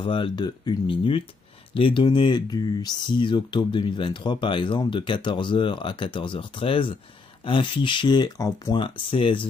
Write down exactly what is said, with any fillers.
intervalle de une minute. Les données du six octobre deux mille vingt-trois, par exemple, de quatorze heures à quatorze heures treize, un fichier en .csv